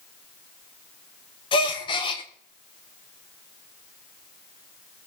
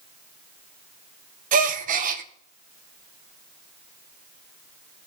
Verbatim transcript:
(no speech)